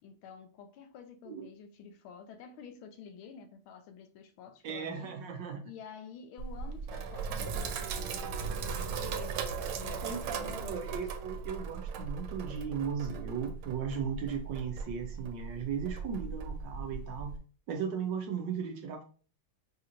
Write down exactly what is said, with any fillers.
Então, qualquer coisa que eu vejo, eu tiro foto. Até por isso que eu te liguei, né? Pra falar sobre as tuas fotos que eu É. amei. E aí, eu amo tirar Então, eu, eu gosto muito de ir em museu, eu gosto muito de conhecer, assim, às vezes comida local e tal, mas eu também gosto muito de tirar